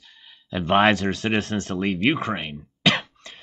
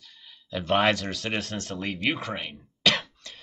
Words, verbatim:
advise our citizens to leave Ukraine.